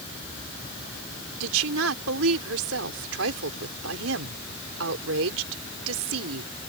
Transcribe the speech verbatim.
Did she not believe herself trifled with by him, outraged, deceived,